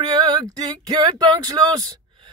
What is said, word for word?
Dicke Tankschluss.